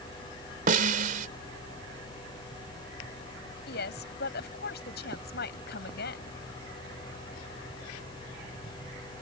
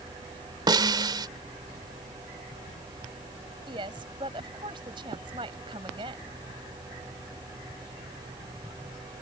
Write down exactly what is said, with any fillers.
Yes, but of course the chance might come again.